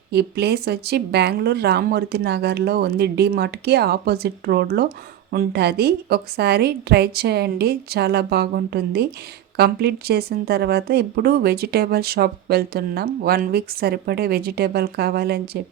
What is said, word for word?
ఈ ప్లేస్ వచ్చి బెంగళూరు రామ్మూర్తి నగర్లో ఉంది. డిమార్ట్కి ఆపోజిట్ రోడ్లో ఉంటుంది. ఒకసారి ట్రై చేయండి, చాలా బాగుంటుంది. కంప్లీట్ చేసిన తర్వాత ఇప్పుడు వెజిటేబుల్ షాప్కి వెళ్తున్నాం. వన్ వీక్ సరిపడే వెజిటేబుల్ కావాలని చెప్పి